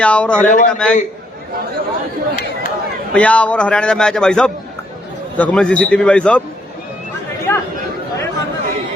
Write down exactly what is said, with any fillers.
पंजाब और हरियाणा का मैच पंजाब और हरियाणा का मैच है भाई साहब। जखमी सीसीटीवी भाई साहब।